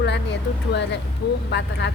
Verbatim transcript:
bulan yaitu dua ribu empat ratus